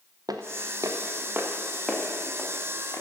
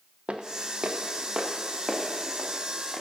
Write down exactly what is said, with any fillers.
(no speech)